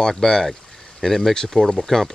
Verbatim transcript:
lock bag, and it makes a portable compass.